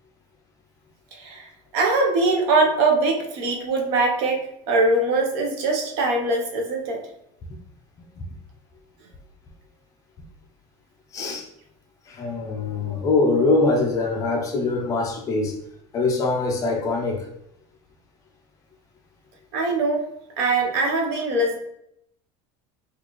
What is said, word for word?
I have been on a big Fleetwood Mac kick. A rumors is just timeless, isn't it? Uh, oh, Rumors is an absolute masterpiece. Every song is iconic. I know, and I have been listening